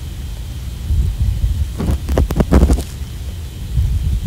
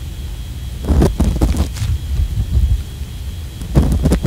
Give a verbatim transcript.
(no speech)